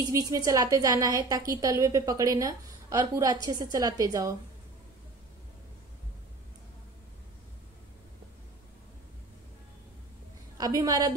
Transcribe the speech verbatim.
बीच बीच में चलाते जाना है ताकि तलवे पे पकड़े ना, और पूरा अच्छे से चलाते जाओ। अभी हमारा